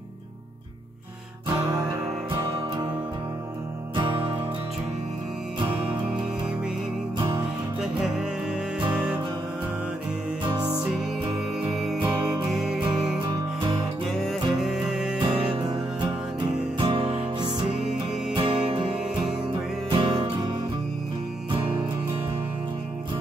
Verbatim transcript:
Dreaming that heaven is singing, yeah, heaven is singing with me.